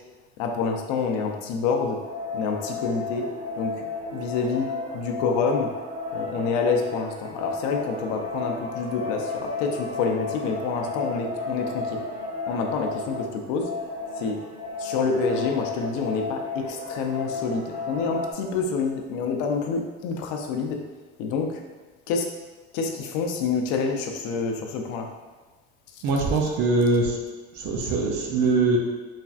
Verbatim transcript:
Là, pour l'instant, on est un petit board, on est un petit comité, donc vis-à-vis du quorum, on est à l'aise pour l'instant. Alors c'est vrai que quand on va prendre un peu plus de place, il y aura peut-être une problématique, mais pour l'instant, on est, on est tranquille. Bon, maintenant, la question que je te pose, c'est sur le E S G, moi je te le dis, on n'est pas extrêmement solide. On est un petit peu solide, mais on n'est pas non plus ultra solide. Et donc, qu'est-ce qu'est-ce qu'ils font s'ils nous challengent sur ce, sur ce point-là? Moi, je pense que sur, sur le...